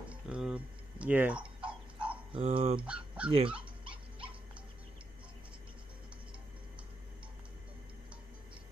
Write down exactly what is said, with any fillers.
Um, yeah. Um, yeah.